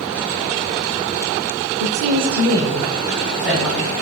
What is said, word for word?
It seems to me, said Mummy,